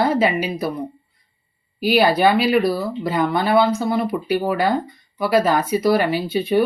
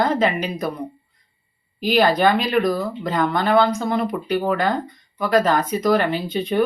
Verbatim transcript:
దండింతుము. ఈ అజామిలుడు బ్రాహ్మణ వంశమును పుట్టి కూడా ఒక దాసితో రమించుచు